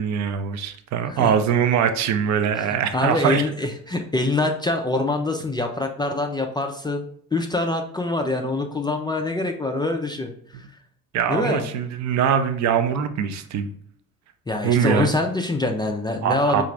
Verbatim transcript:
Niye hoş? Tamam, ağzımı mı açayım böyle? Abi elin, elini açacaksın, ormandasın, yapraklardan yaparsın. Üç tane hakkın var, yani onu kullanmaya ne gerek var, öyle düşün. Ya Değil ama mi? şimdi ne yapayım? Yağmurluk mu isteyeyim? Ya Bu mu işte onu yani? sen düşüneceksin, yani ne, ne A-